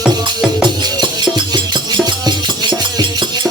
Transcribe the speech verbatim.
(no speech)